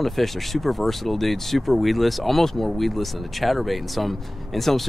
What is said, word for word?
to fish. They're super versatile, dude. Super weedless, almost more weedless than a chatterbait in some in some